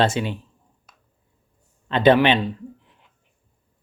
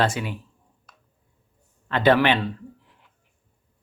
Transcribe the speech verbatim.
Sini ada men.